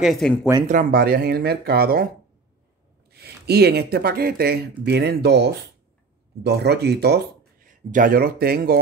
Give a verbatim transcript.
que se encuentran varias en el mercado. Y en este paquete vienen dos, dos rollitos. Ya yo los tengo